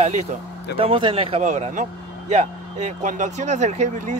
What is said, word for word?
Ya, listo. Estamos en la excavadora, ¿no? Ya, eh, cuando accionas el heavy release